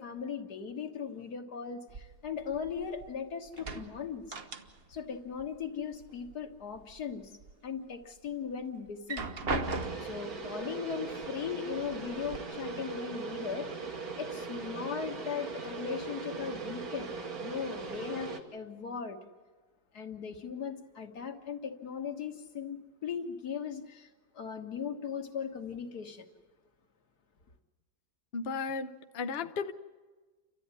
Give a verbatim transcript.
family daily through video calls, and earlier letters took months. So technology gives people options and texting when busy. So calling when free, you know, video chatting when needed. It's not that relationship are weakened. No, they have evolved, and the humans adapt, and technology simply gives uh, new tools for communication. But adaptability